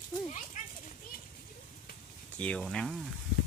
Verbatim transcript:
chiều nắng